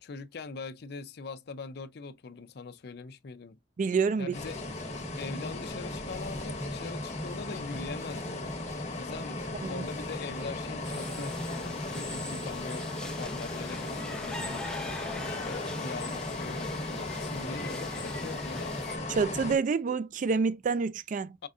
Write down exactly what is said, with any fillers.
çocukken belki de Sivas'ta ben dört yıl oturdum, sana söylemiş miydim? Biliyorum Ya bil. bize evden dışarı çıkamam. Dışarı çıktığında da yürüyemezdim. Bazen orada bir de evler şey zaten uzaklaşıyor. Standartlara çıkıyor. Sınırı yok. Çatı dedi bu kiremitten üçgen. A-